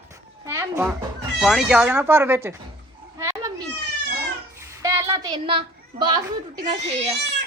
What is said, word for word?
ਹੈ ਪਾਣੀ ਜਾ ਦੇਣਾ ਭਰ ਵਿੱਚ ਹੈ ਮੰਮੀ ਟੈਲਾਂ ਤਿੰਨ ਆ ਬਾਥਰੂਮ ਟੁੱਟੀਆਂ ਛੇ ਆ